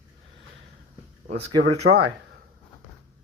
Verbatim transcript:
let's give it a try.